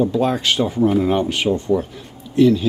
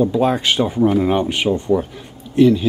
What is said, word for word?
the black stuff running out and so forth in his